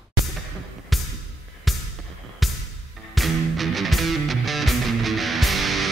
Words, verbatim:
(no speech)